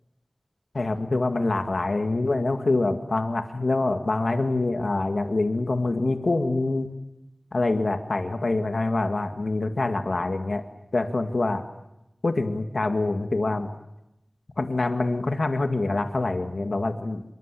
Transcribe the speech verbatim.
ใช่ครับคือว่ามันหลากหลายด้วยแล้วคือแบบบางร้านแล้วแบบบางร้านก็มีอ่าอย่างอื่นมีปลาหมึกมีกุ้งมีอะไรอีกแบบใส่เข้าไปมันทำให้ว่าว่ามีรสชาติหลากหลายอย่างเงี้ยแต่ส่วนตัวพูดถึงชาบูรู้สึกว่าคนน้ำมันค่อนข้างไม่ค่อยมีเอกลักษณ์เท่าไหร่อย่างเงี้ยแบบว่า